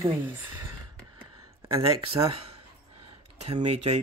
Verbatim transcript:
degrees. Alexa, tell me J